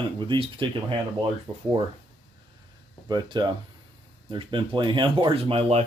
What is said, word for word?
with these particular handlebars before, but uh, there's been plenty of handlebars in my life